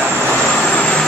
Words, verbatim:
(no speech)